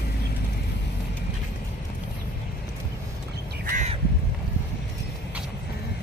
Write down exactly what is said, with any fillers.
(no speech)